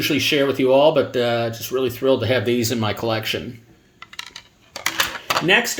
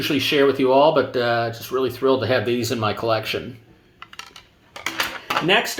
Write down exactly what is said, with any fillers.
usually share with you all, but uh, just really thrilled to have these in my collection. Next,